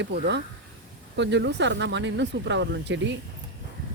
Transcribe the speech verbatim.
போதும். கொஞ்சம் லூஸாக இருந்தால் மண் இன்னும் சூப்பராக வரணும் செடி.